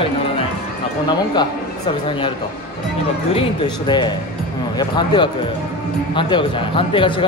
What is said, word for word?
乗らない。まあこんなもんか、久々にやると。今グリーンと一緒で、うん、やっぱ判定枠、判定枠じゃない、判定が違